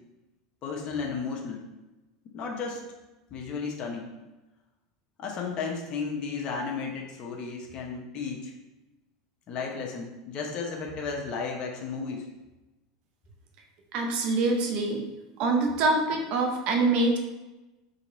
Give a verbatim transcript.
personal and emotional, not just visually stunning. I sometimes think these animated stories can teach life lesson just as effective as live action movies. Absolutely. On the topic of animated